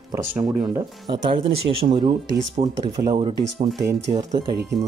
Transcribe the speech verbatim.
പ്രശ്നം കൂടിയുണ്ട്. അത്താഴത്തിന് ശേഷം ഒരു ടീസ്പൂൺ ത്രിഫല, ഒരു ടീസ്പൂൺ തേൻ ചേർത്ത് കഴിക്കുന്നത്